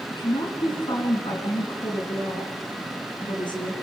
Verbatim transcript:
Cannot be found button over there. There is a